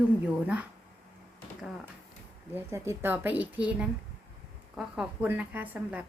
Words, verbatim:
ยุ่งอยู่เนาะก็เดี๋ยวจะติดต่อไปอีกทีนึงก็ขอบคุณนะคะสำหรับ